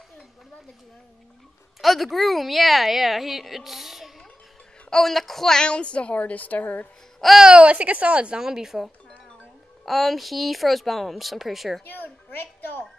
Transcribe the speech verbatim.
What about the groom? Oh, the groom, yeah, yeah. He, it's. Oh, and the clown's the hardest, I heard. Oh, I think I saw a zombie fall. Um, he throws bombs, I'm pretty sure. Dude, Rick Doll.